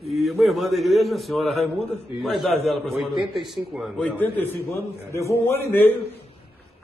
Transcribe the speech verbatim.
E uma irmã da igreja, a senhora Raimunda, qual a idade dela para oitenta e cinco anos. oitenta e cinco anos, é. Levou um ano e meio